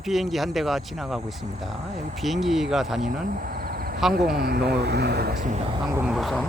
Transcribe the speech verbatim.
비행기 한 대가 지나가고 있습니다. 여기 비행기가 다니는 항공로인 것 같습니다. 항공노선.